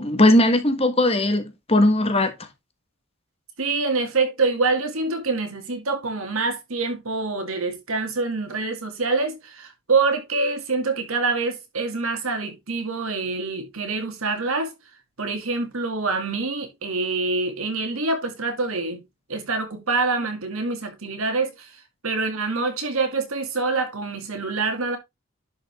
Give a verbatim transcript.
pues me alejo un poco de él por un rato. Sí, en efecto, igual yo siento que necesito como más tiempo de descanso en redes sociales porque siento que cada vez es más adictivo el querer usarlas. Por ejemplo, a mí eh, en el día pues trato de estar ocupada, mantener mis actividades, pero en la noche ya que estoy sola con mi celular nada